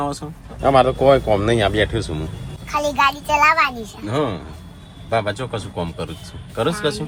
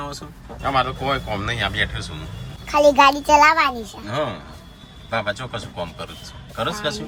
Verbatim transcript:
અમારે કોઈ કોમ નહીં, આ બેઠ્યો છું હું, ખાલી ગાડી ચલાવવાની છે. હા બાબા જો કશું કોમ કરું છું, કરું કશું